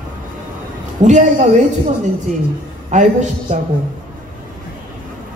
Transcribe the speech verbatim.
우리 아이가 왜 죽었는지 알고 싶다고.